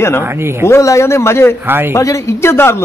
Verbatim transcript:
ना, वो लाया ने मजे पर जेडे इज्जतदार